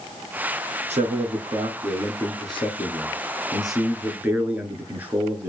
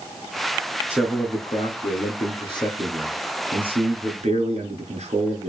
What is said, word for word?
Several of the craft were limping perceptibly and seemed but barely under the control of